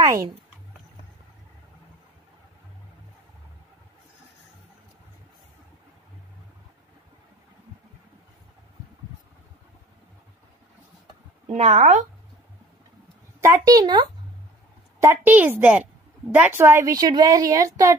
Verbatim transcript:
nine. Now thirty, no? thirty is there. That's why we should wear here thirty.